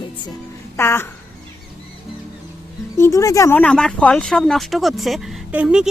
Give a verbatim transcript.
হয়েছে। তা ইঁদুরে যেমন আমার ফল সব নষ্ট করছে, তেমনি